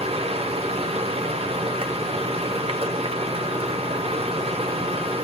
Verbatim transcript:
(no speech)